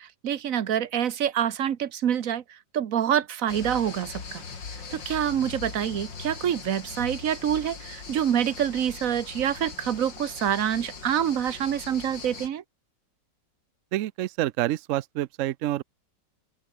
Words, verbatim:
लेकिन अगर ऐसे आसान टिप्स मिल जाए तो बहुत फायदा होगा सबका। तो क्या आप मुझे बताइए, क्या कोई वेबसाइट या टूल है जो मेडिकल रिसर्च या फिर खबरों को सारांश आम भाषा में समझा देते हैं? देखिए, कई सरकारी स्वास्थ्य वेबसाइटें और